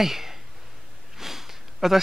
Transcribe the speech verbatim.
私